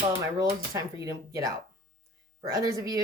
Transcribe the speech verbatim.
follow my rules. It's time for you to get out. For others of you